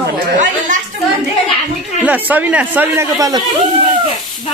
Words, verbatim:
ल सबिना सबिनाको पालो